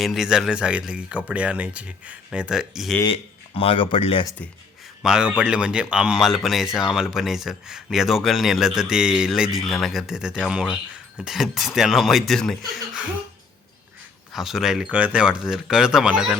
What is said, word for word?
हेनरीजारने सांगितलं की कपडे आणायचे, नाही तर हे मागं पडले असते. मागं पडले म्हणजे आम्हाला पण यायचं आम्हाला पण यायचं. या दोघांनी नेलं तर ते लय धिंगाणा करते, तर त्यामुळं त्यांना माहितीच नाही. हसू राहिले, कळत आहे वाटतं, कळतं म्हणा त्यांना.